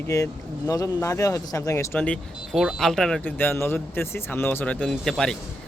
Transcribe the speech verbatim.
এদিকে নজর না দেওয়া হয়তো Samsung S twenty four ultra নজর দিতেছি, সামনে বছর হয়তো নিতে পারি।